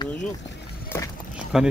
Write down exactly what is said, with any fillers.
Çocuk.